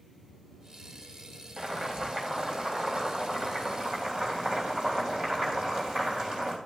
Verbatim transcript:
(no speech)